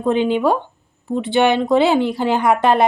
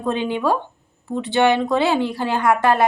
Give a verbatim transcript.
করে নেব। Put join করে আমি এখানে হাতা